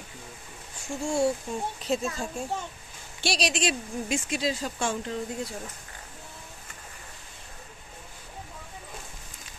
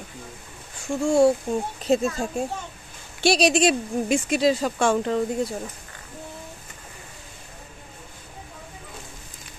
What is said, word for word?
শুধু খেতে থাকে। কেক এদিকে, বিস্কিটের সব কাউন্টার ওদিকে চলো।